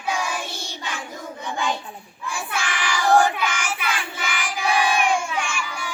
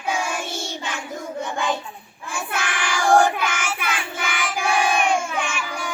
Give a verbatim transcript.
तरी बांधू ग बाई असा ओढा चांगला